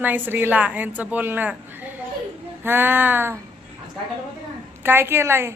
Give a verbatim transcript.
नाही श्रीला यांचं बोलणं. हा काय केलंय